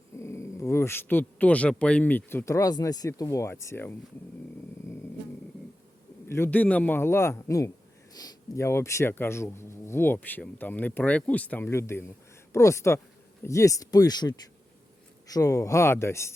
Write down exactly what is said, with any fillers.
ви ж тут теж пойміть, тут різна ситуація. Людина могла, ну, я взагалі кажу, в общем, там, не про якусь там людину. Просто є, пишуть, що гадость.